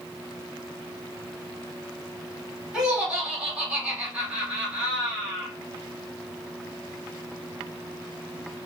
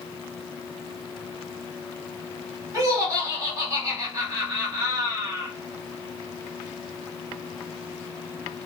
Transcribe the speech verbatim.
(no speech)